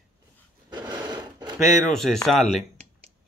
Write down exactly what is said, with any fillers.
pero se sale.